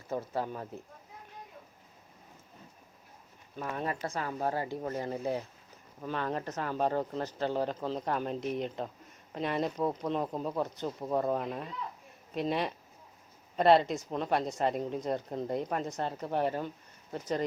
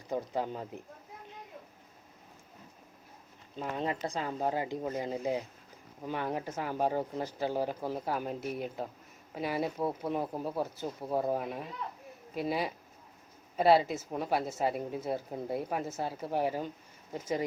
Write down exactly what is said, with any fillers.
കൊടുത്താൽ മതി. മാങ്ങട്ട സാമ്പാർ അടിപൊളിയാണ് അല്ലേ? അപ്പോൾ മാങ്ങട്ട സാമ്പാർ വെക്കുന്ന ഇഷ്ടമുള്ളവരൊക്കെ ഒന്ന് കമൻറ്റ് ചെയ്യട്ടോ. അപ്പോൾ ഞാനിപ്പോൾ ഉപ്പ് നോക്കുമ്പോൾ കുറച്ച് ഉപ്പ് കുറവാണ്. പിന്നെ ഒരു അര ടീസ്പൂണ് പഞ്ചസാരയും കൂടി ചേർക്കുന്നുണ്ട്. ഈ പഞ്ചസാരക്ക് പകരം ഒരു ചെറിയ